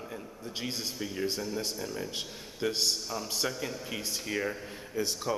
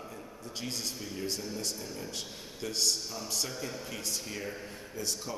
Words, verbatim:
and the Jesus figures in this image. This um, second piece here is called